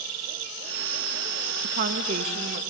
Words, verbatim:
The congregation